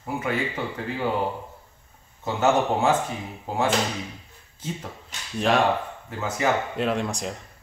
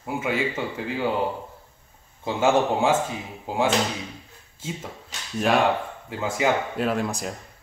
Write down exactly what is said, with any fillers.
un trayecto, te digo, Condado Pomaski, Pomaski, Quito. Ya. Era demasiado. Era demasiado.